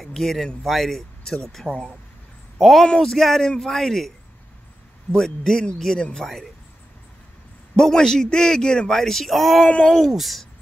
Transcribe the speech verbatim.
get invited to the prom. Almost got invited, but didn't get invited. But when she did get invited, she almost